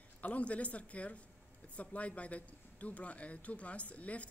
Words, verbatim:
Along the lesser curve, it's supplied by the two, bran uh, two branches, left